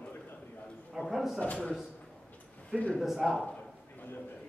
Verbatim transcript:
Our predecessors figured this out.